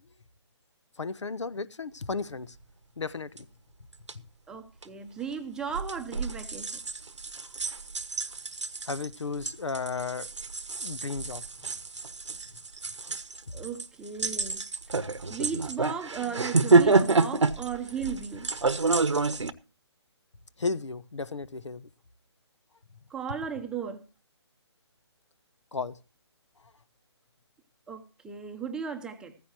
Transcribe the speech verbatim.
Funny friends or rich friends? Funny friends, definitely. Okay, dream job or dream vacation? I will choose uh, dream job. Okay. Perfect. Was this Beach not bad? bog, uh, like beach bog or hill view? Also, when I was writing, Hillview, definitely Hillview. Call or ignore? Call. Okay, hoodie or jacket?